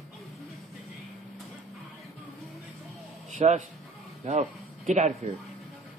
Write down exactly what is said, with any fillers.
Shush. No. Get out of here.